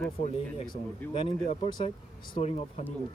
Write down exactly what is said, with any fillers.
for laying eggs only. Then in the upper side, storing of honey.